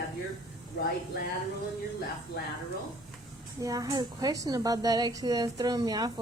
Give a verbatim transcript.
Have your right lateral and your left lateral. Yeah, I had a question about that actually that's throwing me off.